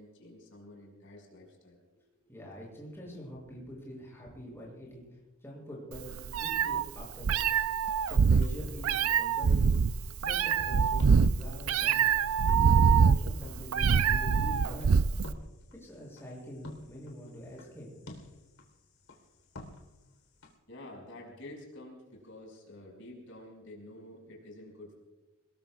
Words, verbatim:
change someone's entire lifestyle. Yeah, it's interesting how people feel happy while eating junk food but guilty afterward. The pleasure is temporary, but the frustration lasts longer. When emotions completely people feel tired. It's a cycle many want to escape. Yeah, that guilt comes because uh, deep down they know it isn't good